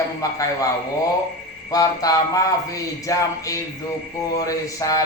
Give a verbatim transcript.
memakai wawu pertama fi jam'i dzukuri salim